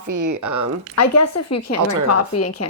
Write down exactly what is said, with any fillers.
coffee. Um, I guess if you can't drink coffee and can't